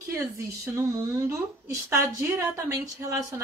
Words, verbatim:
que existe no mundo está diretamente relacionado